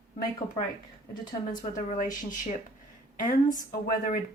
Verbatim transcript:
make or break. It determines whether the relationship ends or whether it